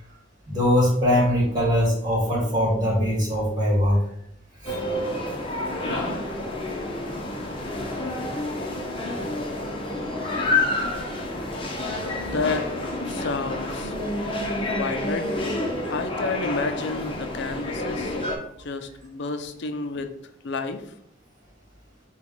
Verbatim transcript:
Those primary colors often form the base of my work. That sounds vibrant. I can imagine the canvases just bursting with life.